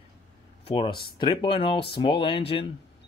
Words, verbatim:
For a three point oh small engine,